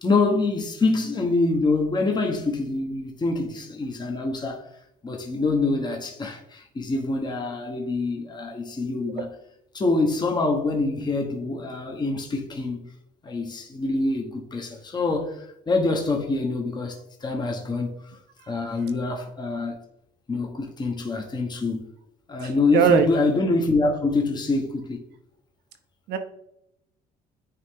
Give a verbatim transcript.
No, he speaks, and you know, whenever he speaks, you, you think it is he's an Hausa, but you don't know that he's even uh, maybe uh, it's a Yoruba. So it's somehow when you hear the, uh, him speaking, uh, he's really a good person. So let's just stop here, you know, because the time has gone. Uh, we have uh, you know quick thing to attend to. I know Yeah, if all you right. do, I don't know if you have something to say quickly.